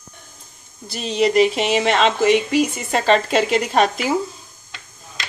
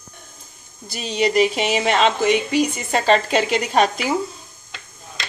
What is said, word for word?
जी ये देखें, ये मैं आपको एक पीस इसका कट करके दिखाती हूँ।